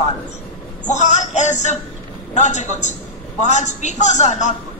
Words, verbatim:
Bharat as if not a good city. Bharat's peoples are not good.